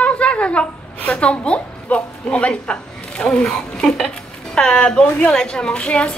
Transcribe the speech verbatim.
ça, ça sent, ça sent bon. Bon, on valide pas. Oh non. euh, bon, lui on a déjà mangé, hein.